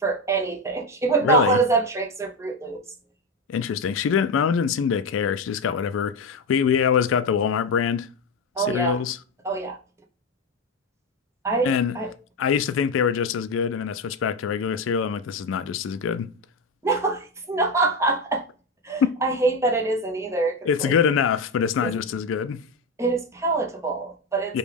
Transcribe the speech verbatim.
for anything. She would not really? let us have tricks or Fruit Loops. Interesting. She didn't. Mom didn't seem to care. She just got whatever. We we always got the Walmart brand oh, cereals. Yeah. Oh yeah. I and I, I used to think they were just as good, and then I switched back to regular cereal. I'm like, this is not just as good. No, it's not. I hate that it isn't either. It's like, good enough, but it's not just as good. It is palatable, but it's